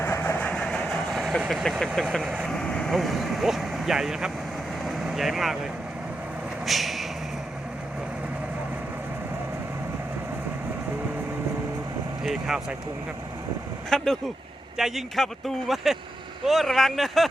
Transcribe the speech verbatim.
ตึงตึงตึงตึงตึงตึงโอ้โหใหญ่นะครับใหญ่มากเลยเทข้าวใส่ถุงครับดูใจยิงเข้าประตูไหมโอ้ระวังนะ